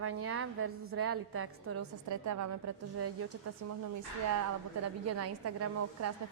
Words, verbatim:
versus realita, s ktorou sa stretávame, pretože dievčatá si možno myslia, alebo teda vidia na Instagramoch krásne